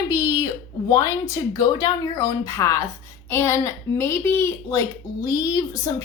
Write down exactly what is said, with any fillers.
be wanting to go down your own path and maybe like leave some